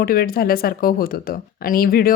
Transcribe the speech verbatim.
motivate झाल्यासारखं होत होतं आणि व्हिडिओ